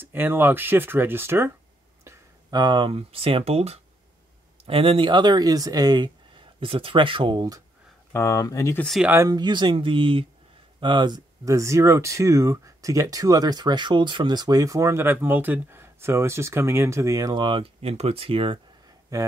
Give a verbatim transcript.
analog shift register, um, sampled, and then the other is a is a threshold, um, and you can see I'm using the uh, the zero two to get two other thresholds from this waveform that I've multed. So it's just coming into the analog inputs here.